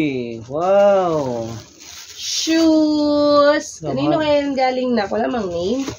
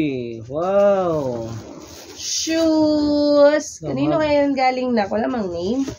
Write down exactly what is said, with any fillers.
Wow! Shoes! Kanino kaya yung galing na? Wala mang name?